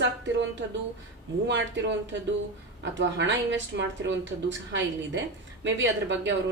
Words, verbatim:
ಆಗ್ತಿರುವಂಥದ್ದು, move ಮಾಡ್ತಿರುವಂಥದ್ದು ಅಥವಾ ಹಣ invest ಮಾಡ್ತಿರುವಂಥದ್ದು ಸಹ ಇಲ್ಲಿದೆ. ಮೇ ಬಿ ಅದ್ರ ಬಗ್ಗೆ ಅವರು